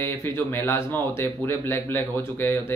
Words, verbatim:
फिर जो मेलाज्मा होते हैं पूरे ब्लैक ब्लैक हो चुके होते